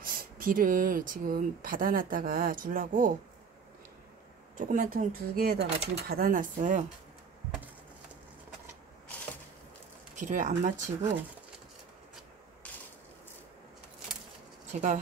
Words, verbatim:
비를 지금 받아놨다가 주려고 조그만 통 두 개에다가 지금 받아놨어요. 비를 안 마치고 제가